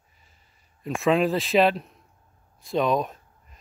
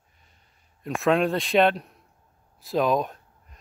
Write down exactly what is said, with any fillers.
in front of the shed. So